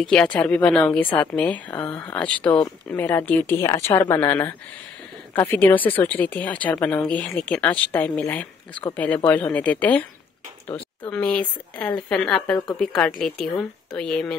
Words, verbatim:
की अचार भी बनाऊंगी साथ में। आज तो मेरा ड्यूटी है अचार बनाना। काफी दिनों से सोच रही थी अचार बनाऊंगी, लेकिन आज टाइम मिला है। उसको पहले बॉईल होने देते हैं। तो, तो मैं इस एलिफेंट एप्पल को भी काट लेती हूँ। तो ये मैं